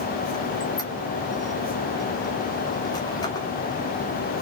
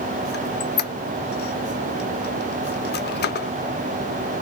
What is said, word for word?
(no speech)